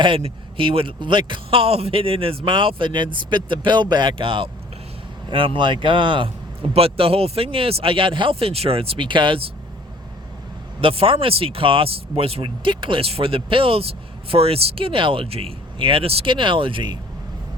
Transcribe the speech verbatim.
and he would lick all of it in his mouth and then spit the pill back out. And I'm like, ah. But the whole thing is, I got health insurance because the pharmacy cost was ridiculous for the pills for his skin allergy. He had a skin allergy.